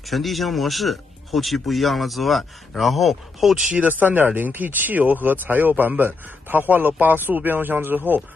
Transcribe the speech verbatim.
全地形模式后期不一样了之外，然后后期的 三点零 T 汽油和柴油版本，它换了八速变速箱之后，